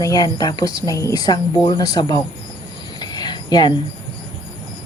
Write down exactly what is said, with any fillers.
Ayan, tapos may isang bowl na sabaw. Yan.